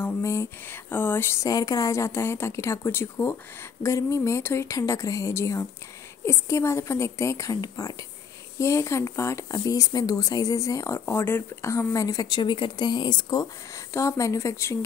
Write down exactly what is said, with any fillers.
में सैर कराया जाता है ताकि ठाकुर जी को गर्मी में थोड़ी ठंडक रहे। जी हाँ। इसके बाद अपन देखते हैं खंड पाठ। यह है खंड पाठ। अभी इसमें दो साइजेस हैं और ऑर्डर हम मैन्युफैक्चर भी करते हैं इसको, तो आप मैन्युफैक्चरिंग